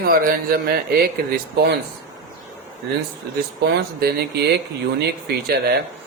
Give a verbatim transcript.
organism में एक response response देने की एक यूनिक फीचर है